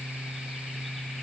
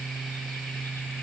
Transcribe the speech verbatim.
(no speech)